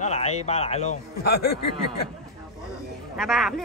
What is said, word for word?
Nó lại ba lại luôn. À. Là ba ẩm